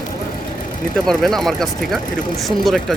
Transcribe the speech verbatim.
নিতে পারবেন আমার কাছ থেকে। এরকম সুন্দর একটা